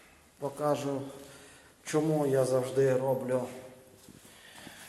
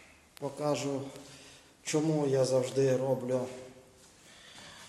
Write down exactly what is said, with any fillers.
покажу, чому я завжди роблю